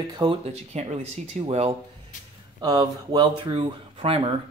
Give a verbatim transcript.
A coat that you can't really see too well of weld-through primer.